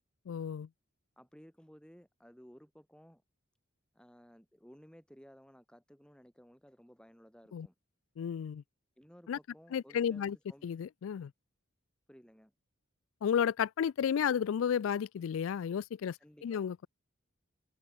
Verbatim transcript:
ஓ! அப்படி இருக்கும்போது, அது ஒரு பக்கம் அ ஒண்ணுமே தெரியாதவங்க நான் கத்துக்கணும்னு நெனைக்கிறவங்களுக்கு அது ரொம்ப பயனுள்ளதா ஓ! இருக்கும். ம். இன்னொரு ஆனா பக்கம் கற்பனை ஒரு திறனை சிலர் வந்து பாதிக்க சோம் செய்யுது. அ. புரியலங்க. உங்களோட கற்பனை திறமையே அதுக்கு ரொம்பவே பாதிக்குது இல்லையா? யோசிக்கிற சக்திய கண்டிப்பா. அவங்க கொ